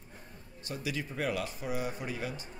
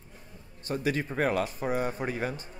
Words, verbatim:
So did you prepare a lot for uh, for the event?